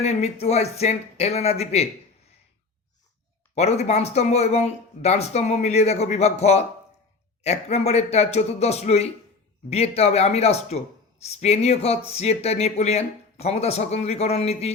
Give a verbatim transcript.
মৃত্যু হয় Saint Helena দ্বীপে। পরবর্তী বামস্তম্ভ এবং ডানস্তম্ভ মিলিয়ে দেখো বিভাগ খ। এক নম্বরেরটা চতুর্দশ লুই, বিয়েরটা হবে আমি রাষ্ট্র। স্পেনীয় খ, সিয়েরটা নেপোলিয়ান। ক্ষমতা স্বতন্ত্রীকরণ নীতি